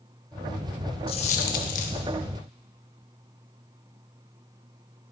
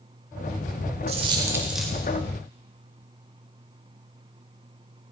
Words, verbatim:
(no speech)